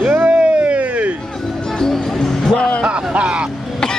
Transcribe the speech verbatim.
Hey! Wow.